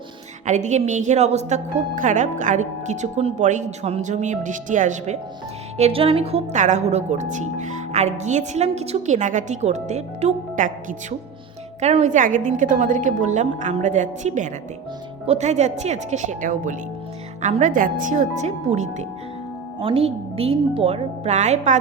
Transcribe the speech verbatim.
আর এদিকে মেঘের অবস্থা খুব খারাপ, আর কিছুক্ষণ পরেই ঝমঝমিয়ে বৃষ্টি আসবে, এর জন্য আমি খুব তাড়াহুড়ো করছি। আর গিয়েছিলাম কিছু কেনাকাটি করতে, টুকটাক কিছু, কারণ ওই যে আগের দিনকে তোমাদেরকে বললাম আমরা যাচ্ছি বেড়াতে। কোথায় যাচ্ছি আজকে সেটাও বলি। আমরা যাচ্ছি হচ্ছে পুরীতে। অনেক দিন পর, প্রায় পাঁচ